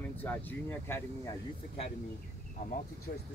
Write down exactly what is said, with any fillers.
into our junior academy, our youth academy, our multi-choice